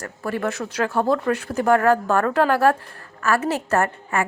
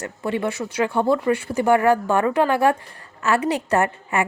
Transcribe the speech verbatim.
পরিবার সূত্রে খবর, বৃহস্পতিবার রাত বারোটা নাগাদ আগ্নেয়গিরির এক